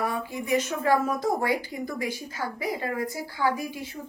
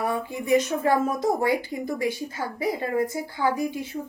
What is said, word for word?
কি দেড়শো গ্রাম মতো ওয়েট কিন্তু বেশি থাকবে। এটা রয়েছে খাদি টিস্যু